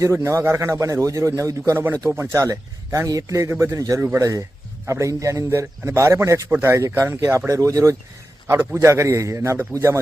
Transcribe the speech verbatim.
રોજ નવા કારખાના બને, રોજ રોજ નવી દુકાનો બને તો પણ ચાલે, કારણ કે એટલી અગરબત્તીની જરૂર પડે છે આપણે ઇન્ડિયાની અંદર, અને બહાર પણ એક્સપોર્ટ થાય છે, કારણ કે આપણે રોજ રોજ આપણે પૂજા કરીએ છીએ અને આપણે પૂજામાં